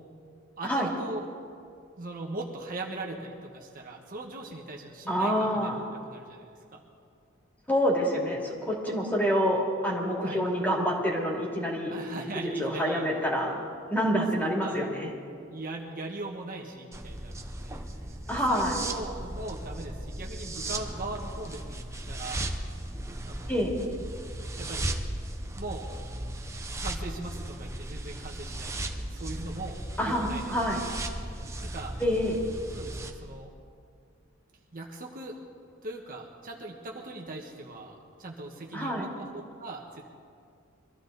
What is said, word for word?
あとそのもっと早められたりとかしたら、その上司に対しての信頼感みたいなのもなくなるじゃないですか。そうですよね。そこっちもそれをあの目はい。標に頑張ってるのに、いきなり技はい、い術を早めきなり、たら、なんだってなりますよね。ややりようもないしみたいになるんで、そういうのはい。ももうダメですし、逆に部下側の方でも言ったら、あのええ。やっぱりもう完成しますとか言って全然完成しないとか、そういうのも良くないああ、ですし、はなんい。えかえ。そうですね、その約束というか、ちゃんと言ったことに対してはちゃんと責任を持ったはい。方が